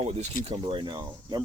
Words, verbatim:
With this cucumber right now. Number